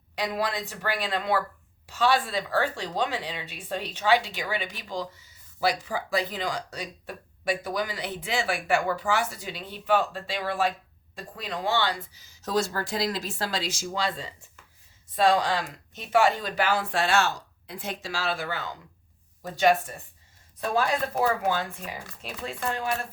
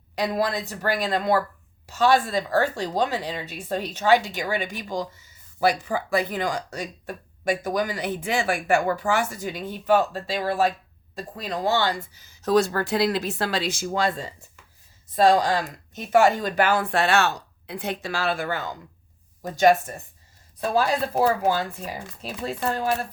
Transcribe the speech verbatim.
and wanted to bring in a more positive earthly woman energy. So he tried to get rid of people like, like you know, like the, like the women that he did, like that were prostituting. He felt that they were like the Queen of Wands who was pretending to be somebody she wasn't. So um, he thought he would balance that out and take them out of the realm with justice. So why is the Four of Wands here? Can you please tell me why the